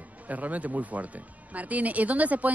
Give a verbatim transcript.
es realmente muy fuerte. Martín, ¿y dónde se puede